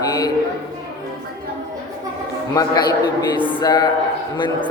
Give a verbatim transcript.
maka itu bisa mencari